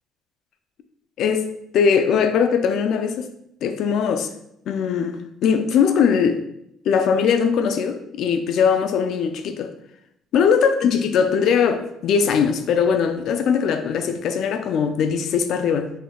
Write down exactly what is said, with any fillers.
Este, me acuerdo que también una vez este, fuimos, mm, y fuimos con el- la familia de un conocido y pues llevábamos a un niño chiquito. Bueno, no tan chiquito, tendría diez años, pero bueno, te das cuenta que la clasificación era como de dieciséis para arriba.